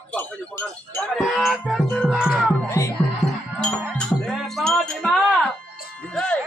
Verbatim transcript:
Lepas di mana?